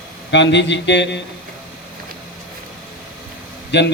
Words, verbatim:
गांधी जी के